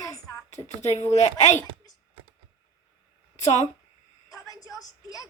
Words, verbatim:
Ty tutaj w ogóle... Ej! Co? To będzie o szpiegu.